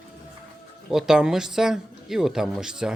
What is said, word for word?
Отам мишця і отам мишця.